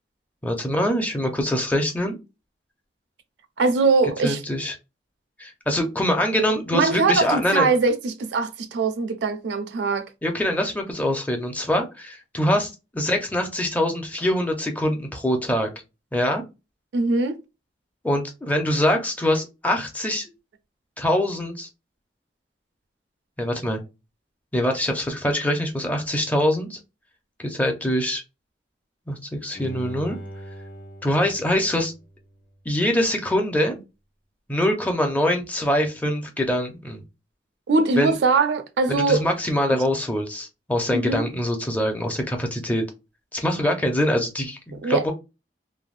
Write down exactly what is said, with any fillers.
Warte mal, ich will mal kurz das rechnen. Also Geteilt ich, durch. Also, guck mal, angenommen, du hast man hört wirklich. auf Ah, die nein, Zahl nein. sechzig bis achtzigtausend Gedanken am Tag. Ja, okay, dann lass mich mal kurz ausreden. Und zwar, du hast sechsundachtzigtausendvierhundert Sekunden pro Tag. Ja? Mhm. Und wenn du sagst, du hast achtzigtausend. Ja, warte mal. Nee, warte, ich hab's falsch gerechnet. Ich muss achtzigtausend geteilt durch achtundsechzigtausendvierhundert. Du heißt, heißt, du hast jede Sekunde null Komma neun zwei fünf Gedanken. Gut, ich muss Wenn, sagen, wenn du das also, Maximale rausholst, aus deinen mhm. Gedanken sozusagen, aus der Kapazität. Das macht doch gar keinen Sinn. Also, die, Ja, glaube